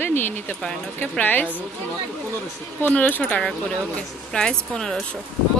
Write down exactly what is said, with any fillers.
নিয়ে নিতে পারেন। ওকে, প্রাইস পনেরোশো টাকা করে। ওকে, প্রাইস পনেরোশো।